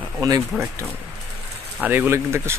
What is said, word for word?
অনেক বড় একটা হবে। আর এগুলো কিন্তু একটা